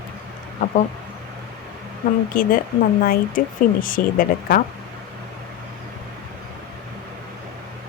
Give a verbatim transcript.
അപ്പം നമുക്കിത് നന്നായിട്ട് ഫിനിഷ് ചെയ്തെടുക്കാം.